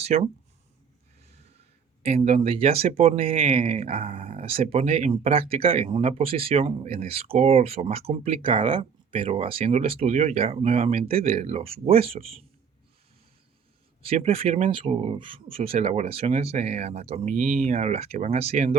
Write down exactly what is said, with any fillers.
en donde ya se pone, ah, se pone en práctica en una posición en escorzo más complicada, pero haciendo el estudio ya nuevamente de los huesos. Siempre firmen sus, sus elaboraciones de anatomía, las que van haciendo.